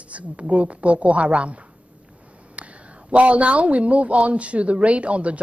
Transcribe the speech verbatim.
group Boko Haram. Well, now we move on to the raid on the